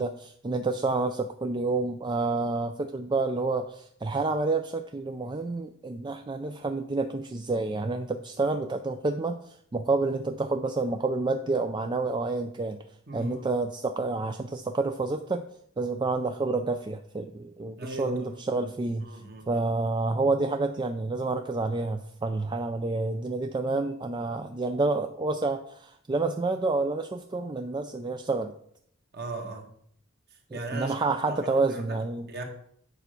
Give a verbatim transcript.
إن أنت تشتغل على نفسك كل يوم. آه فكرة بقى اللي هو الحياة العملية بشكل مهم إن إحنا نفهم الدنيا بتمشي إزاي. يعني أنت بتشتغل بتقدم خدمة مقابل إن أنت بتاخد مثلا مقابل مادي أو معنوي أو أيا كان. إن أنت تستقر عشان تستقر في وظيفتك لازم يكون عندك خبرة كافية في ال- في الشغل اللي أنت أيوه. بتشتغل فيه. فهو دي حاجات يعني لازم أركز عليها في الحياة العملية. الدنيا دي تمام، أنا يعني ده واسع اللي أنا سمعته أو اللي أنا شفته من الناس اللي هي اشتغلت، اه اه يعني إن انا أنا ح- شفت حتى شفت توازن كذا يعني. يعني